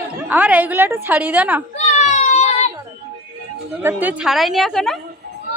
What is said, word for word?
আমার এইগুলো একটু ছাড়িয়ে দে না, তা তুই ছাড়াই নি কেন?